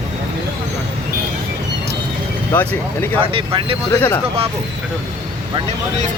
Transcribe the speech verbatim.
బాబు బండి ముందు